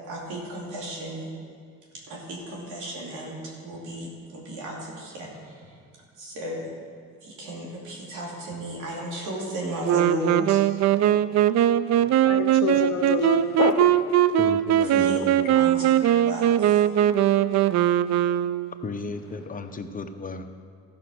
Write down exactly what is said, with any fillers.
our faith confession, our faith confession, and we'll be we'll be out of here. So if you can repeat after me. I am chosen of the Lord. I am chosen of the Lord. Created unto good work. Created unto good work.